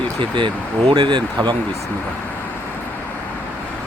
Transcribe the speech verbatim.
이렇게 된 오래된 다방도 있습니다.